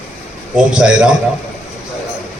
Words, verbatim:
Om Sairam.